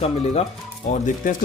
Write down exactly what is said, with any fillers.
मिलेगा। और देखते हैं